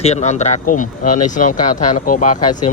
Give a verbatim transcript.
thiên an tra cungในสนองการทานโกบาไคเซ